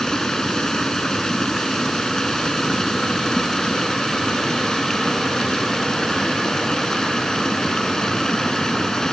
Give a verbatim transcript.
(no speech)